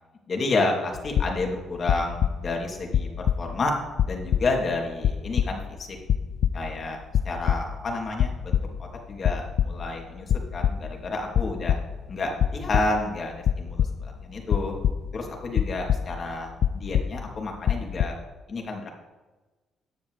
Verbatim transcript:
Jadi ya pasti ada yang berkurang dari segi performa dan juga dari ini kan fisik. Kayak secara apa namanya, bentuk otot juga mulai menyusut kan gara-gara aku udah nggak latihan, nggak ada stimulus buat latihan itu. Terus aku juga secara dietnya aku makannya juga ini kan berat.